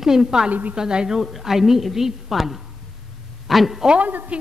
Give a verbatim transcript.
in Pali because I wrote, I read Pali. And all the things